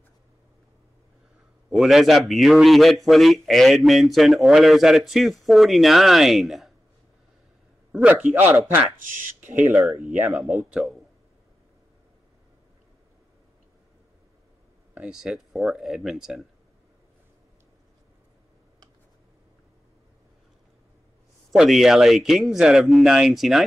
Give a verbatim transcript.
Oh, there's a beauty hit for the Edmonton Oilers at a two forty-nine. Rookie auto patch, Kailer Yamamoto. Nice hit for Edmonton. For the L A Kings out of ninety-nine.